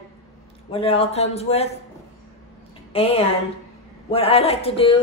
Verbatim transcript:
what it all comes with. And what I like to do